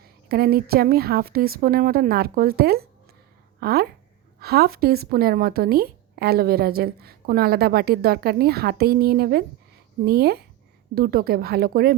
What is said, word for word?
এখানে নিচ্ছি আমি হাফ টিস্পুনের মতো নারকেল তেল আর হাফ টিস্পুনের মতনই অ্যালোভেরা জেল। কোনো আলাদা বাটির দরকার নেই, হাতেই নিয়ে নেবেন। নিয়ে দুটোকে ভালো করে